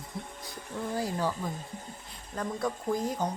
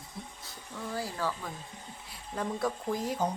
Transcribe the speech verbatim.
เอ้ยเนาะมึงแล้วมึงก็คุยของ